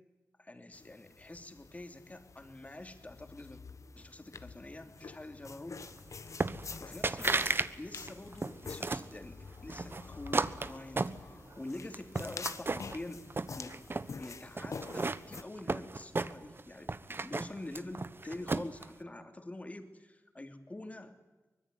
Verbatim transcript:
يعني يعني حس بوكي ذكاء انماشت اعتقد اسم الشخصيات الكرتونيه مفيش حاجه شبهه، وفي نفس الوقت لسه برضه الشخص يعني لسه قوي كراين، والليجاسي بتاعه لسه حرفيا بيتعدى كتير قوي من الصوره دي، يعني بيوصل لليفل تاني خالص. حرفيا اعتقد ان هو ايه ايقونه